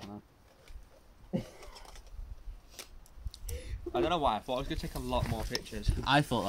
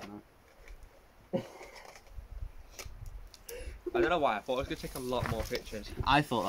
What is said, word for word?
No. I don't know why, I thought I was going to take a lot more pictures. I thought